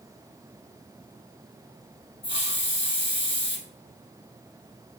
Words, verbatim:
(no speech)